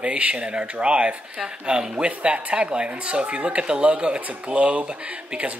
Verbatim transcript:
motivation and our drive um, with that tagline. And so if you look at the logo, it's a globe because